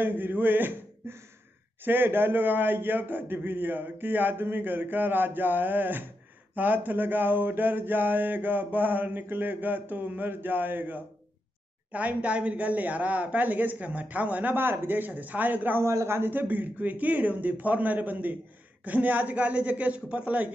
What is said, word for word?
गिरुए से डायलॉग आ गया कटबिरिया कि आदमी घर का राजा है, हाथ लगाओ डर जाएगा, बाहर निकलेगा तो मर जाएगा। टाइम टाइम गल यार पैह्ले गै मट्ठा हुआ ना बाहर विदेशों से सारे ग्राउंड वाले लगाते थे भीड़ के कीड़े होंगे फॉरनर बंदे कन्नै अजकल जे किश पतला